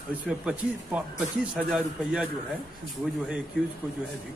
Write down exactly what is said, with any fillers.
और इसमें पच्चीस पच्चीस हजार रुपया जो है वो जो है एक्यूज को जो है